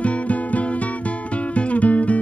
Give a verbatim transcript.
(no speech)